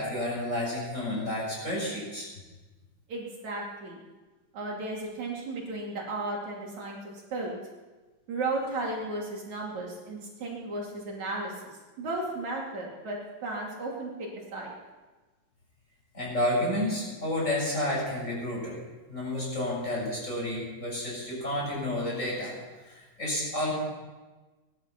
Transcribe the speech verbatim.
If you are analyzing human type spreadsheets. And arguments over that side can be brutal. Numbers don't tell the story versus you can't ignore the data. It's all